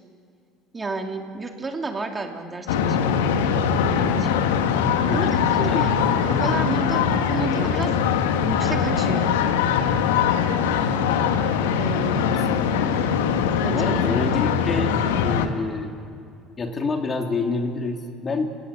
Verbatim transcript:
Yani yurtların da var galiba ders çalışma yeri. Şey, ama dediğim gibi hocalar burada bu noktada biraz yüksek açıyor. Ee, Hocam öğrencilikte e, yatırıma biraz değinebiliriz. Ben